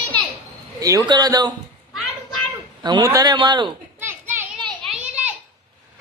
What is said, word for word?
એવું કરવા દઉં હું તને મારું